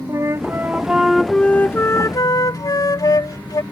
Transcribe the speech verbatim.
(no speech)